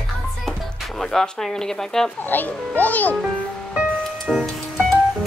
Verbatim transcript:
Oh my gosh, now you're gonna get back up. I love you.